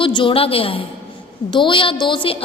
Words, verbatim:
जोड़ा गया है। दो या दो से